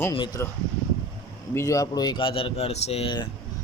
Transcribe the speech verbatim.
હું મિત્રો બીજું આપણું એક આધાર કાર્ડ છે,